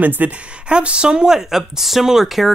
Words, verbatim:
that have somewhat a similar character